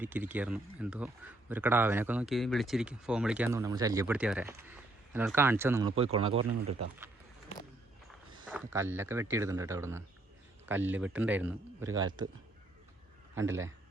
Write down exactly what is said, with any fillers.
ഇരിക്കുകയായിരുന്നു. എന്തോ ഒരു കടാവിനൊക്കെ നോക്കി വിളിച്ചിരിക്കും, ഫോൺ വിളിക്കാമെന്ന് പറഞ്ഞു. നമ്മൾ ശല്യപ്പെടുത്തിയവരെ എന്നോട് കാണിച്ചോ, നിങ്ങൾ പോയിക്കോളെന്നൊക്കെ പറഞ്ഞു കേട്ടോ. കല്ലൊക്കെ വെട്ടിയെടുക്കുന്നുണ്ട് കേട്ടോ. അവിടെ നിന്ന് കല്ല് വെട്ടുണ്ടായിരുന്നു ഒരു കാലത്ത്, കണ്ടില്ലേ?